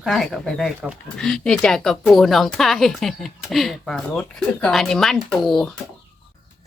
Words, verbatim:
ค่ายก็ไปได้กับปูนี่จากกับปูน้องค่ายปลารสคืออันนี้มันปู